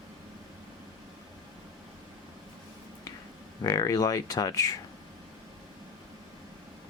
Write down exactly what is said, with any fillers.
Very light touch.